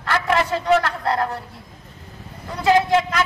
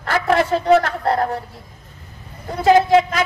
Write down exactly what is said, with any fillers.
अठराशे दोन हजारावर गेली. तुमच्या इथे